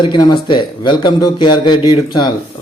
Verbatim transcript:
అందరికీ నమస్తే. Welcome to KR guide YouTube channel.